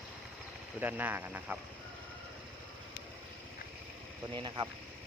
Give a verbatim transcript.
ดูด้านหน้ากันนะครับตัวนี้นะครับ